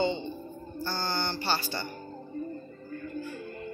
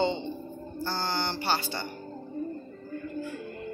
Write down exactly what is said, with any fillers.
um, pasta.